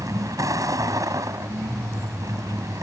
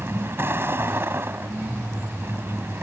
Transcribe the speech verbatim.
(no speech)